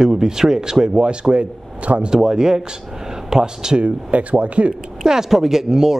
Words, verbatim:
it would be three x squared y squared times the y dx plus two xy cubed. Now it's probably getting more